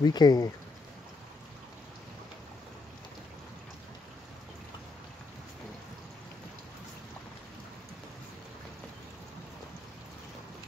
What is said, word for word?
we can.